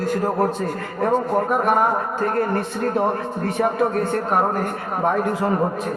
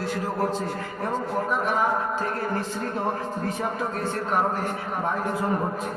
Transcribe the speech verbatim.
দূষিত করছে এবং কলকারখানা থেকে নিঃসৃত বিষাক্ত গ্যাসের কারণে বায়ু দূষণ ঘটছে।